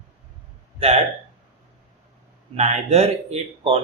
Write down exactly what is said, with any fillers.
that neither it